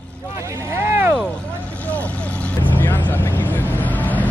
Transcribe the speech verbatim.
Fucking hell! To be honest, I think he lived